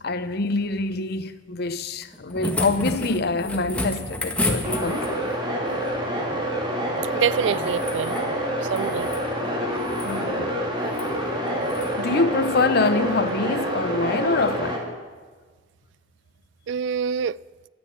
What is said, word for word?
I really, really wish. Well, obviously, I have manifested it. But Definitely it will. Someday. do you prefer learning hobbies online or offline? Mm,